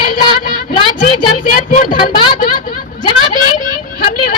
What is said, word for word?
रांची, जमशेदपुर, धनबाद, जहाँ भी हमने